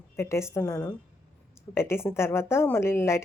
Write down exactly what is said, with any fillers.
పెట్టేస్తున్నాను. పెట్టేసిన తర్వాత మళ్ళీ లైట్